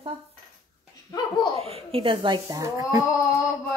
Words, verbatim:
He does like that. Oh,